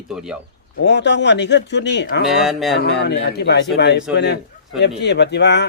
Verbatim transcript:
ตัวเดียวโอ้ต้องวันนี้คือชุดนี้แมนแมนแมนอธิบายอธิบายเพื่อนเนี่ยเอฟซีปฏิวัติ